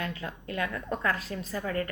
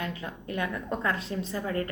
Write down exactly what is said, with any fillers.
దాంట్లో ఇలాగ ఒక అర చెంచా పడేట